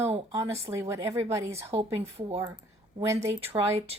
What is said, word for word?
know honestly what everybody's hoping for when they try